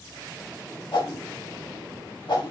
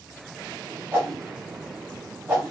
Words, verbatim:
(no speech)